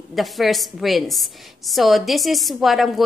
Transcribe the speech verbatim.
the first rinse. So this is what I'm going